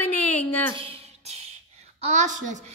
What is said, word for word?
Winning. Arsenal.